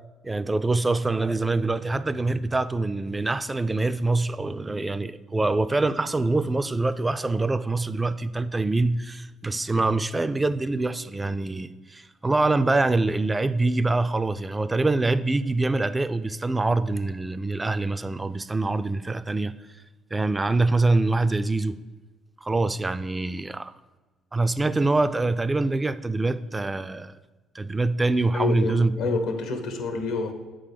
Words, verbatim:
يعني انت لو تبص اصلا نادي الزمالك دلوقتي، حتى الجماهير بتاعته من من احسن الجماهير في مصر، او يعني هو هو فعلا احسن جمهور في مصر دلوقتي، واحسن مدرب في مصر دلوقتي، تالتة يمين. بس ما مش فاهم بجد ايه اللي بيحصل يعني. الله اعلم بقى يعني. اللاعب بيجي بقى خلاص يعني، هو تقريبا اللاعب بيجي بيعمل اداء وبيستنى عرض من ال... من الاهلي مثلا، او بيستنى عرض من فرقة تانية. فاهم؟ عندك مثلا واحد زي زيزو، خلاص يعني. انا سمعت ان هو تقريبا رجع تدريبات، تدريبات تاني، وحاول ايوه ينتظم. ايوه كنت شفت صور ليه.